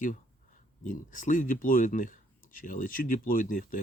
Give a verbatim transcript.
об'єктів, слив диплоїдних, чи галичу диплоїдних,